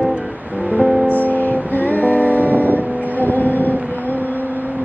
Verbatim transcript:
(no speech)